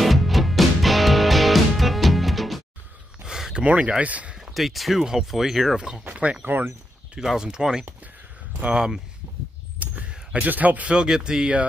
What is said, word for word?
Good morning, guys. Day two, hopefully, here of Plant Corn two thousand twenty. Um, I just helped Phil get the uh,